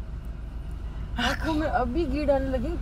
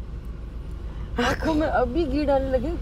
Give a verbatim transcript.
आंखों में अभी घी डालने लगी।